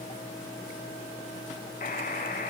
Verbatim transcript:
(no speech)